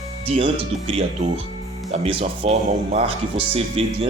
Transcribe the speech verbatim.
diante do Criador. Da mesma forma, o mar que você vê diante